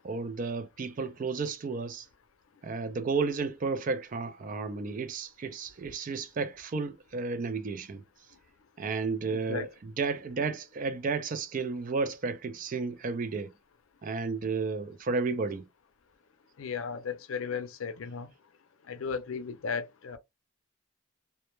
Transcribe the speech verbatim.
or the people closest to us. Uh, the goal isn't perfect har- harmony. It's it's it's respectful uh, navigation, and uh, Exactly. that that's uh, that's a skill worth practicing every day, and uh, for everybody. Yeah, that's very well said. You know, I do agree with that. Uh,